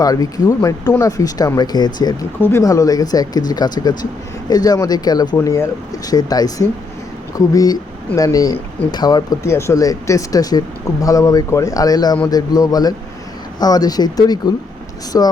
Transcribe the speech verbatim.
বারবিকিউর মানে টোনা ফিশটা আমরা খেয়েছি আর কি, খুবই ভালো লেগেছে, এক কেজির কাছাকাছি। এই যে আমাদের ক্যালিফোর্নিয়ার সেই তাইসিন, খুবই মানে খাওয়ার প্রতি আসলে টেস্টটা সে খুব ভালোভাবে করে। আর এলো আমাদের গ্লোবালের আমাদের সেই তরিকুল। সো